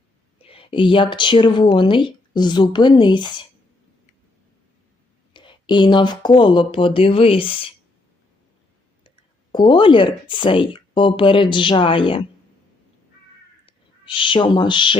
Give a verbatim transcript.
Як червоний, зупинись. І навколо подивись. Колір цей попереджає, що машина